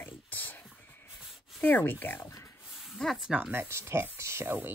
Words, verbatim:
Right. There we go. That's not much text showing.